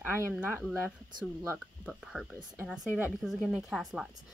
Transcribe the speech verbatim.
I am not left to luck but purpose. And I say that because, again, they cast lots.